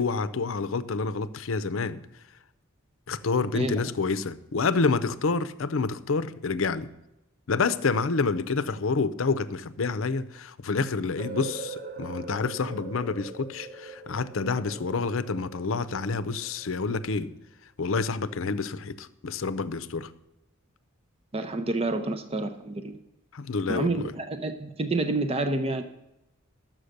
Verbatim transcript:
اوعى تقع على الغلطه اللي انا غلطت فيها زمان. اختار بنت ايه؟ ناس كويسه، وقبل ما تختار قبل ما تختار ارجع لي. لبست يا معلم قبل كده في حوار وبتاع، وكانت مخبيه عليا، وفي الاخر لقيت، بص، ما هو انت عارف صاحبك بقى ما بيسكتش. قعدت ادعبس وراها لغايه اما طلعت عليها. بص اقول لك ايه، والله صاحبك كان هيلبس في الحيطه، بس ربك بيسترها. لا الحمد لله، ربنا ستر الحمد لله. الحمد لله المهم والله. في الدنيا دي بنتعلم يعني.